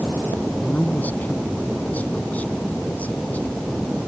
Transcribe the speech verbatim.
The room was kept quiet as folks went to bed.